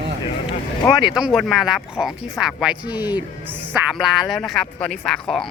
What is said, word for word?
เพราะว่าเดี๋ยวต้องวนมารับของที่ฝากไว้ที่สามร้านแล้วนะครับตอนนี้ฝากของ